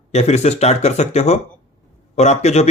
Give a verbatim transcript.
या फिर इसे स्टार्ट कर सकते हो और आपके जो भी